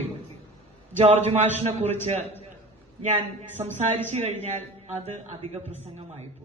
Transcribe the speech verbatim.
George മാഷിനെ കുറിച്ച് ഞാൻ സംസാരിച്ചു കഴിഞ്ഞാൽ അത് അധിക പ്രസംഗമായി പോകും.